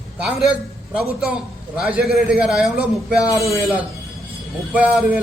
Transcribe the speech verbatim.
కాంగ్రెస్ ప్రభుత్వం రాజశేఖర రెడ్డి గారి హయాంలో ముప్పై ఆరు వేల ముప్పై ఆరు వేల